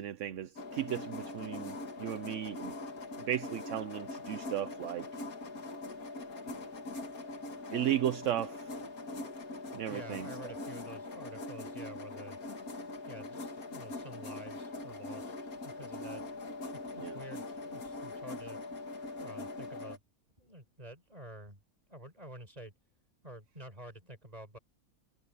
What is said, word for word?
anything. Just keep this between you and me. Basically telling them to do stuff like illegal stuff and everything. Yeah, I read a few of those articles, yeah, where the, yeah, you know, some lives were lost because of that. It's yeah. weird. It's, it's hard to uh, think about that, or I, would, I wouldn't say, or not hard to think about, but